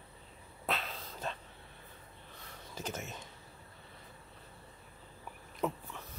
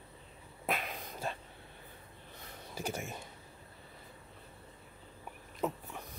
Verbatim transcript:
Dah. Dikit lagi.